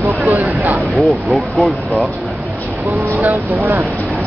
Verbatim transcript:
六本か。お、六本か。こんなとほら、